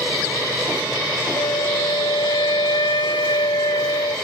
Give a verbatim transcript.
(no speech)